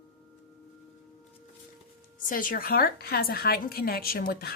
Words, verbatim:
Says your heart has a heightened connection with the